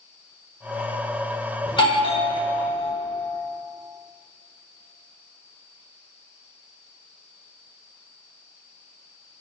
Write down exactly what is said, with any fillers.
(no speech)